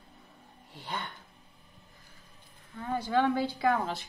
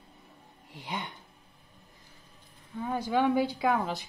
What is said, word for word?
Ja. Nou, hij is wel een beetje camera